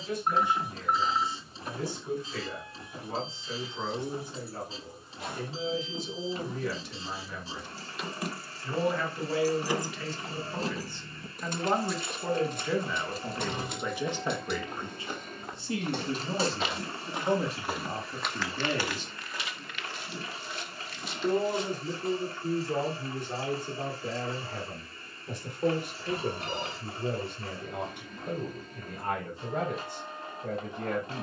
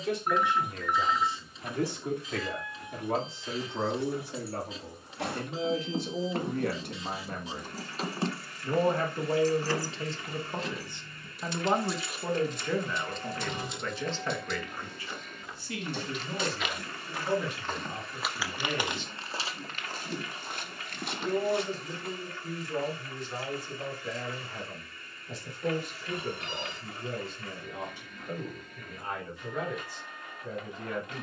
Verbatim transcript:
Just mention me as Anderson, and this good figure, at once so droll and so lovable, emerges all riant in my memory. Nor have the whales any taste for the porridge, and the one which swallowed Jonah was not able to digest that great creature, seized with nausea, and vomited him after three days. You're as little the true God who resides above there in heaven as the false pagan God who dwells near the Arctic Pole in the Isle of the Rabbits, where the dear bee